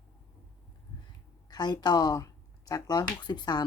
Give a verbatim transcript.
ใครต่อจากร้อยหกสิบสาม